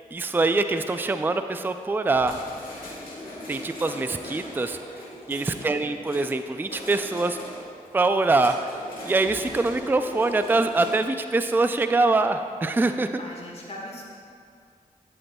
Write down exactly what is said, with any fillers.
Isso aí é que eles estão chamando a pessoa para orar. Tem tipo as mesquitas, e eles querem, por exemplo, vinte pessoas para orar. E aí eles ficam no microfone até, até vinte pessoas chegar lá.